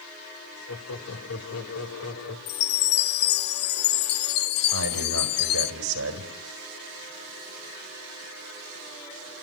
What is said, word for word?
I do not forget, he said.